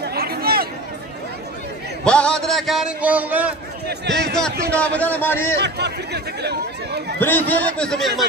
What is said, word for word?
Bahadır akaning o'g'li Bekzodning nomidan mani bir yuz ellik ming